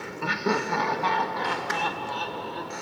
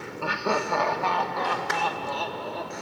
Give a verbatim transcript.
(no speech)